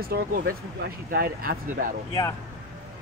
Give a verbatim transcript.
Historical events people actually died after the battle. Yeah.